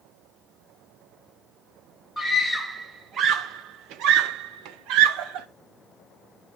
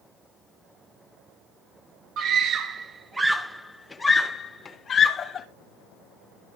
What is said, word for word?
(no speech)